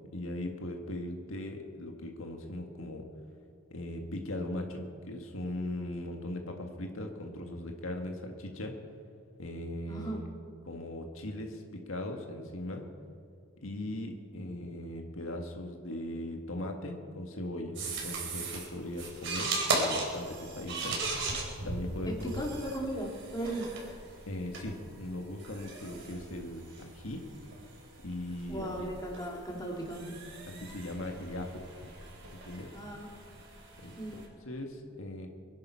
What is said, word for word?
y ahí puedes pedirte lo que conocemos como eh, pique a lo macho, que es un montón de papas fritas con trozos de carne, salchicha, eh, como chiles picados encima y eh, pedazos de tomate con cebolla. Entonces eso podrías comer bastante pesadita. También puedes... ¿En tu casa esa comida? Eh, sí, nos gusta mucho lo que es el ají y... Wow, me encanta, encanta lo picante. Aquí se llama el ajo. Ah, sí. Entonces, eh,